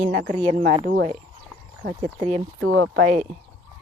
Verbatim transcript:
มีนักเรียนมาด้วยเขาจะเตรียมตัวไป